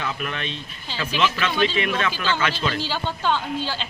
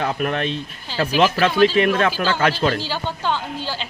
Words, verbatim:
আপনারা এই ব্লক প্রাথমিক কেন্দ্রে আপনারা কাজ করেন নিরাপত্তা